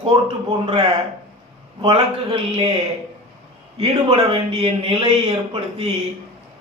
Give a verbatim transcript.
court போன்ற வழக்குகளிலே ஈடுபட வேண்டிய நிலையை ஏற்படுத்தி